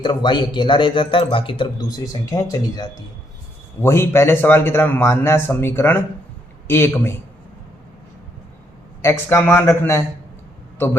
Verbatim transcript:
तरफ y अकेला रह जाता है और बाकी तरफ दूसरी संख्याएं चली जाती है। वही पहले सवाल की तरह मानना है समीकरण एक में x का मान रखना है, तो